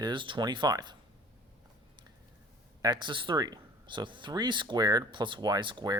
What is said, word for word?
is twenty-five. X is three. So three squared plus y squared